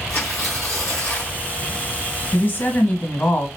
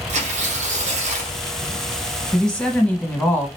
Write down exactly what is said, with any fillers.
Give you seven anything at all.